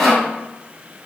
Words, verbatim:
(no speech)